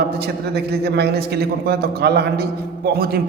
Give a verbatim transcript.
आपके क्षेत्र में देख लीजिए मैंगनीज के लिए कौन कौन है, तो काला हांडी बहुत